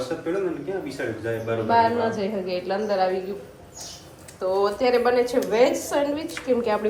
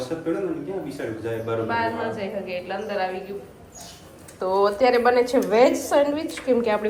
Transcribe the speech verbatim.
પડ્યો ને ક્યાં બિસાડી જાય બરોબર બહાર ન જઈ શકે એટલે અંદર આવી ગયું. તો અત્યારે બને છે વેજ સેન્ડવિચ, કેમ કે આપણી